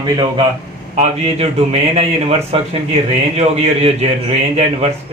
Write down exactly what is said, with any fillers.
शामिल होगा। अब ये जो डोमेन है ये इन्वर्स फंक्शन की रेंज होगी और ये रेंज है इन्वर्स